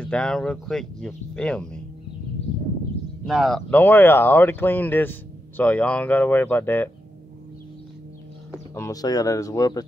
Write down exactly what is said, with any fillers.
down real quick, you feel me? Now, don't worry, I already cleaned this, so y'all don't gotta worry about that. I'm gonna show y'all that it's well protected.